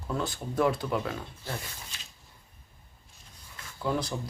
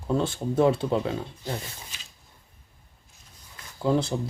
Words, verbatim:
কোনো শব্দ অর্থ পাবে না, কোনো শব্দ